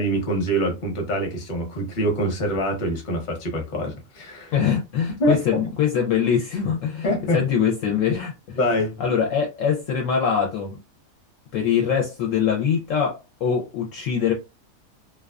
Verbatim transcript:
e mi congelo al punto tale che sono crioconservato e riescono a farci qualcosa. Questo è, questo è bellissimo. Senti, questo è invece. Vai. Allora, è essere malato per il resto della vita o uccidere